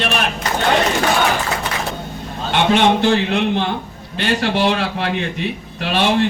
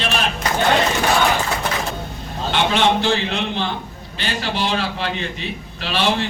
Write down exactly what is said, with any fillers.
આપણા આમ તો ઇલોલમાં બે સભાઓ રાખવાની હતી, તળાવની